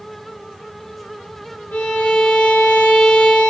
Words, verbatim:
(no speech)